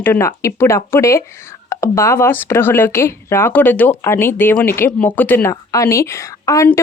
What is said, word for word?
అంటున్నా. ఇప్పుడు అప్పుడే బావ స్పృహలోకి రాకూడదు అని దేవునికి మొక్కుతున్నా అని అంటూ